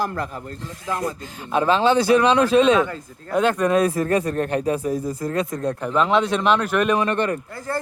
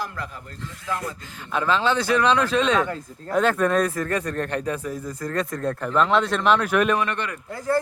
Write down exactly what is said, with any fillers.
আমরা খাবো এগুলো শুধু আমাদের জন্য। আর বাংলাদেশের মানুষ হইলে দেখছেন এই সিরকা সিরকা খাইতেছে, এই যে সিরকা সিরকা খায় বাংলাদেশের মানুষ হইলে মনে করেন